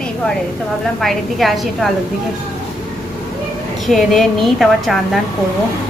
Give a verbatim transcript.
এই ঘরে তো ভাবলাম বাইরের দিকে আসি, একটু আলোর দিকে খেয়ে দিয়ে নিই, তারপর চান দান করবো।